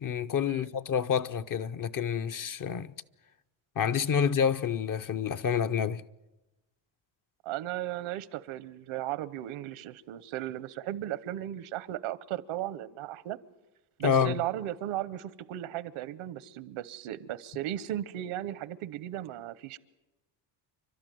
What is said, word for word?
مم، كل فترة وفترة كده، لكن مش ما عنديش نولج أوي في ال... في الأفلام الأجنبي. انا انا قشطه في العربي وانجليش قشطه، بس ال... بس بحب الافلام الانجليش احلى اكتر طبعا لانها احلى. بس اه. العربي، الافلام العربي شفت كل حاجه تقريبا، بس بس بس ريسنتلي يعني الحاجات الجديده ما فيش.